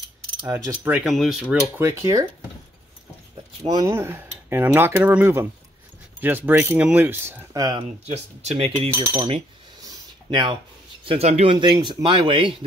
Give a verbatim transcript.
Uh, just break them loose real quick here. That's one, and I'm not going to remove them. Just breaking them loose, um, just to make it easier for me. Now, since I'm doing things my way,